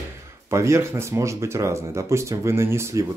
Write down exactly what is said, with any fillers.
Поверхность может быть разной. Допустим, вы нанесли вот